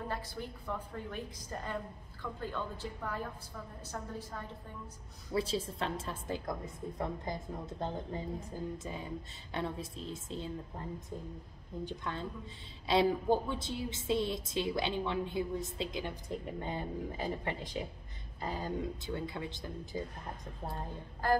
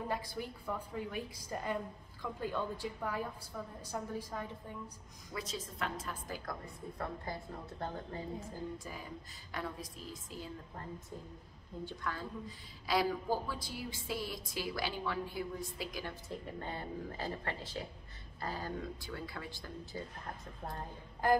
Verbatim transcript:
next week for three weeks to um, complete all the jig buy-offs for the assembly side of things. Which is fantastic, obviously, from personal development, yeah. and um, and obviously you see in the plenty in Japan. Mm-hmm. um, what would you say to anyone who was thinking of taking um, an apprenticeship um, to encourage them to perhaps apply? Um,